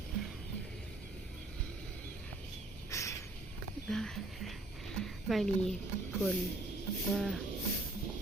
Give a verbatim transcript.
ไม่มีคนว่า